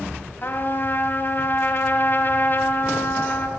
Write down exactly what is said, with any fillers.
(no speech)